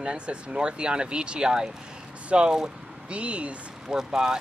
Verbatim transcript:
North Janovicii. So these were bought